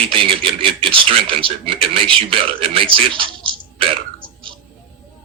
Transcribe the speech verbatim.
anything, it, it, it strengthens it. It makes you better. It makes it better.